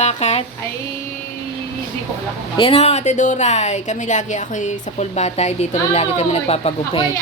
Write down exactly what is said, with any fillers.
Bakit? Ay, hindi ko alam kung bakit. Yan ho, Ate Doray. Kami lagi, ako sa Pulbatay. Dito rin lagi kami nagpapagupit.